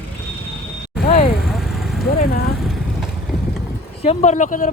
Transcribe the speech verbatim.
बरं ना, शंभर लोक जर